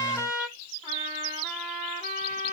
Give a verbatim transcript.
(no speech)